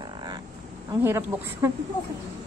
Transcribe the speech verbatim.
Ang hirap buksan.